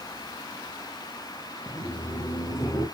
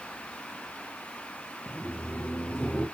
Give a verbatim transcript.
(no speech)